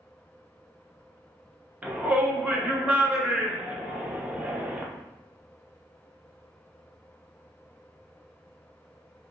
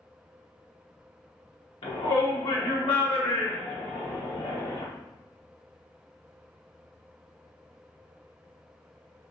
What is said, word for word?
Oh, the humanities!